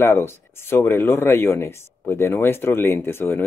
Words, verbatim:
sobre los rayones pues de nuestros lentes o de